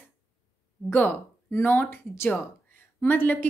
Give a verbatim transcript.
ग, not ज, मतलब कि